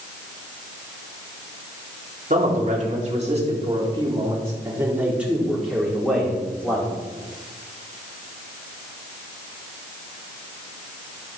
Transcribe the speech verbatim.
Some of the regiments resisted for a few moments, and then they too were carried away in the flood.